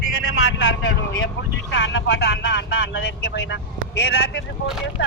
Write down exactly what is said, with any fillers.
మాట్లాడతాడు. ఎప్పుడు చూసినా అన్న పాట అన్న అన్న అన్న దగ్గరికి పోయినా ఏ రాత్రి ఫోన్ చేస్తా